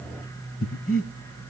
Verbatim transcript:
(no speech)